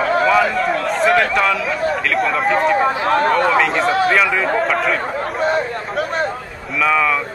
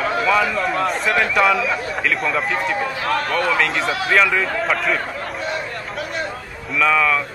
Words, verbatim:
one to seven ton ilikuanga fifty bob. Wao wameingiza three hundred per trip. Na